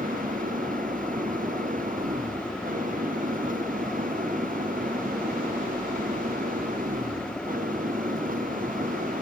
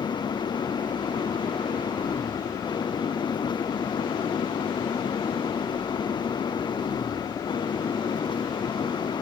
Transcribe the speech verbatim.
(no speech)